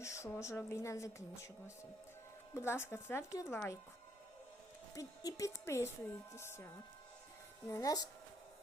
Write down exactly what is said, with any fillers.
що ж війна закінчилася. Будь ласка, ставте лайк. Під... І підписуйтеся на наш